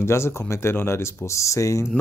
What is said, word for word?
Just a comment on that this post saying